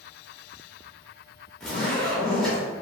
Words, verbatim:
(no speech)